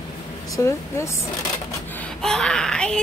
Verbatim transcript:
So this, ah, I